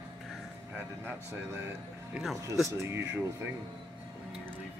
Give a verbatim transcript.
I did not say that. No, it's just the usual thing when you leave